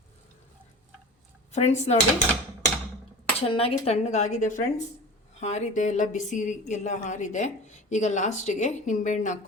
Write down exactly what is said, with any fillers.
Friends ನೋಡಿ ಚೆನ್ನಾಗಿ ತಣ್ಣಗಾಗಿದೆ friends, ಹಾರಿದೆ ಎಲ್ಲ, ಬಿಸಿ ಎಲ್ಲ ಹಾರಿದೆ. ಈಗ ಲಾಸ್ಟಿಗೆ ನಿಂಬೆಹಣ್ಣು ಹಾಕಿ